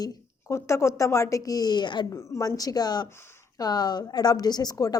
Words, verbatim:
కొత్త కొత్త వాటికి మంచిగా అడాప్ట్ చేసేసుకోవటం